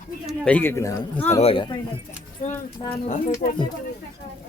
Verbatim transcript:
పైకి ఎక్కినా తర్వాత